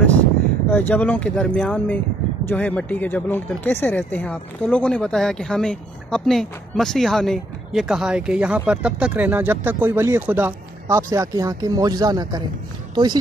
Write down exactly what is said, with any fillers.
जबलों के दरमियान में जो है मिट्टी के जबलों के तरह कैसे रहते हैं आप। तो लोगों ने बताया कि हमें अपने मसीहा ने ये कहा है कि यहाँ पर तब तक रहना जब तक कोई वली खुदा आपसे आके यहाँ के मौजज़ा ना करें। तो इसी